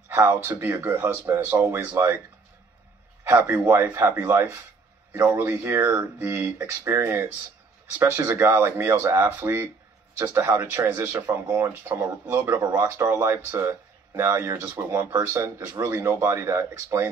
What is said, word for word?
how to be a good husband. It's always like happy wife, happy life. You don't really hear the experience, especially as a guy like me, I was an athlete, just to how to transition from going from a little bit of a rock star life to now you're just with one person. There's really nobody that explains